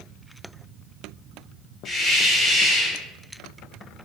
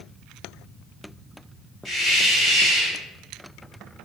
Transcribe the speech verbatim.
Shh.